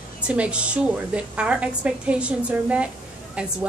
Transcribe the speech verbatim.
to make sure that our expectations are met as well